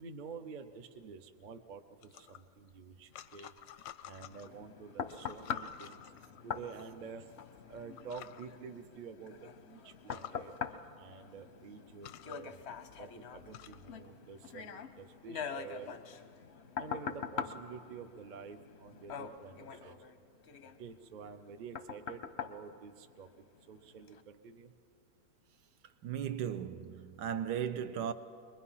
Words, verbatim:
We know we are just in a small part of a something huge, okay? And I want to learn so many things today and uh, uh, talk deeply with you about the each planet and uh, each uh, Do like a planet, fast, heavy talking knock? about the Like moon, the three in a row? sun, the space No, like a travel, bunch. and even the possibility of the life on the other Oh, it planets went also. over. Do it again. Okay, so I'm very excited about this topic. So shall we continue? Me too. I'm ready to talk.